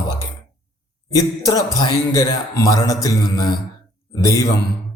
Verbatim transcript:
വാക്യം. ഇത്ര ഭയങ്കര മരണത്തിൽ നിന്ന് ദൈവം